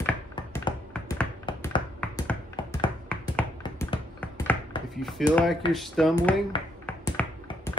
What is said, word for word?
If you feel like you're stumbling,